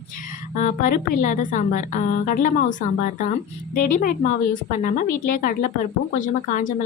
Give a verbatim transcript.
பருப்பு இல்லாத சாம்பார், கடலை மாவு சாம்பார் தான். ரெடிமேட் மாவு யூஸ் பண்ணாமல் வீட்டிலே கடலைப்பருப்பும் கொஞ்சமாக காஞ்ச